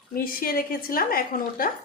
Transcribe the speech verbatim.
মিশিয়ে রেখেছিলাম, এখন ওটা